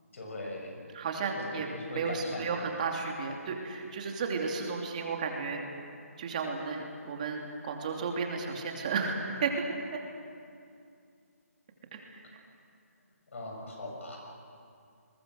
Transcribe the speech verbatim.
好像也没有没有很大区别。对，就是这里的市中心，我感觉就像我们的我们广州周边的小县城。啊，好吧。